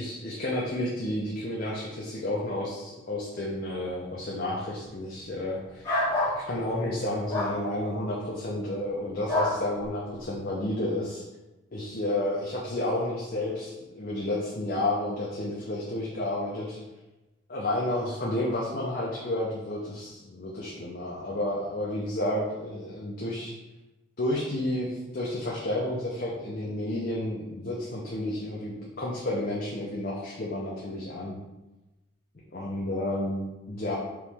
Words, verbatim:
Ich ich kenne natürlich die die Kriminalstatistik auch nur aus aus den äh, aus den Nachrichten. Ich, äh, kann auch nicht sagen, so eine hundert Prozent äh, und das, was ich sage, hundert Prozent valide ist. Ich äh, ich habe sie auch nicht selbst über die letzten Jahre und Jahrzehnte vielleicht durchgearbeitet. Rein aus von dem, was man halt hört, wird es wird es schlimmer. Aber aber wie gesagt, äh, durch durch die durch den Verstärkungseffekt in den Medien wird's natürlich irgendwie kommt's bei den Menschen irgendwie noch schlimmer natürlich an. Und, ähm, ja.